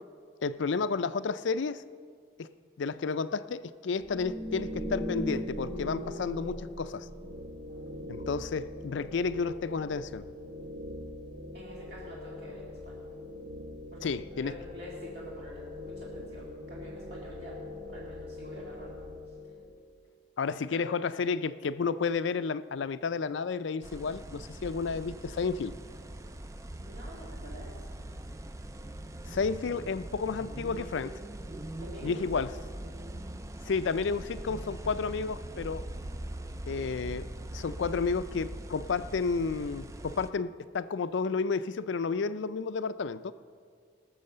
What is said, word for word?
El problema con las otras series es, de las que me contaste, es que esta tenés, tienes que estar pendiente porque van pasando muchas cosas. Entonces requiere que uno esté con atención. En ese caso la tengo que ver en español. Sí, tienes. En inglés sí tengo que poner mucha atención. En cambio en español ya, al menos sí voy agarrando. Ahora, si quieres otra serie que, que uno puede ver en la, a la mitad de la nada y reírse igual, no sé si alguna vez viste Seinfeld. Seinfeld es un poco más antigua que Friends y es igual. Sí, también es un sitcom, son cuatro amigos, pero eh, son cuatro amigos que comparten, comparten, están como todos en los mismos edificios, pero no viven en los mismos departamentos.